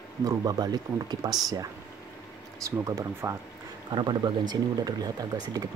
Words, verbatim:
merubah balik untuk kipas ya. Semoga bermanfaat. Karena pada bagian sini udah terlihat agak sedikit